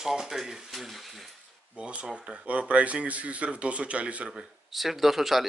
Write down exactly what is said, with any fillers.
Soft है ये, ये देखिए बहुत सॉफ्ट है। और प्राइसिंग इसकी सिर्फ दो सौ चालीस रुपए, सिर्फ दो सौ चालीस।